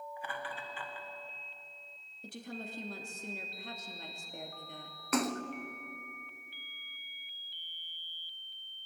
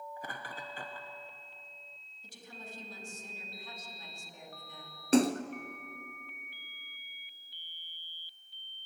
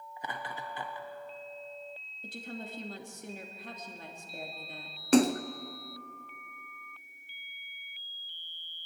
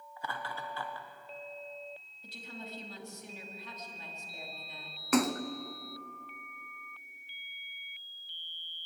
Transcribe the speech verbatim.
Had you come a few months sooner, perhaps you might have spared me that.